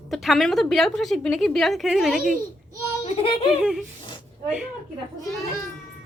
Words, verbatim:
তো ঠামের মতো বিড়াল পোষা শিখবি নাকি? বিড়ালকে খেতে দিবি নাকি?